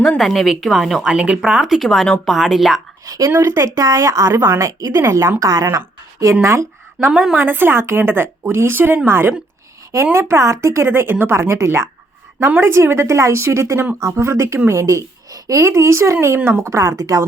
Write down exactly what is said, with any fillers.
ഒന്നും തന്നെ വെക്കുവാനോ അല്ലെങ്കിൽ പ്രാർത്ഥിക്കുവാനോ പാടില്ല എന്നൊരു തെറ്റായ അറിവാണ് ഇതിനെല്ലാം കാരണം. എന്നാൽ നമ്മൾ മനസ്സിലാക്കേണ്ടത് ഒരു ഈശ്വരന്മാരും എന്നെ പ്രാർത്ഥിക്കരുത് എന്ന് പറഞ്ഞിട്ടില്ല. നമ്മുടെ ജീവിതത്തിൽ ഐശ്വര്യത്തിനും അഭിവൃദ്ധിക്കും വേണ്ടി ഏത് ഈശ്വരനെയും നമുക്ക് പ്രാർത്ഥിക്കാവുന്നതാണ്.